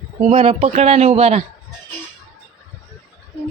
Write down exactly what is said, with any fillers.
उभा राहा, पकड आणि उभा राहा.